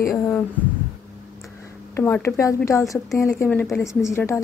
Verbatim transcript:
टमाटर प्याज भी डाल सकते हैं, लेकिन मैंने पहले इसमें ज़ीरा डाला।